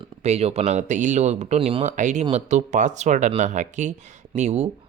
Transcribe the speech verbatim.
Page open ಆಗುತ್ತೆ. ಇಲ್ಲಿ ಹೋಗ್ಬಿಟ್ಟು ನಿಮ್ಮ ಐ ಡಿ ಮತ್ತು ಪಾಸ್ವರ್ಡನ್ನು ಹಾಕಿ ನೀವು